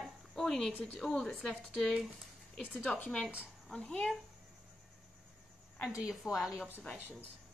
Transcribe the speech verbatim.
all you need to do, all that's left to do is to document on here and do your four hourly observations.